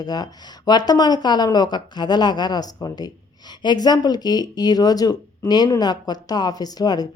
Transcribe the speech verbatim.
వర్తమాన కాలంలో ఒక కథలాగా రాసుకోండి. ఎగ్జాంపుల్కి, ఈరోజు నేను నా కొత్త ఆఫీస్లో అడుగు